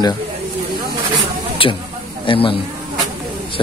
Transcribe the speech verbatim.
Chen Eman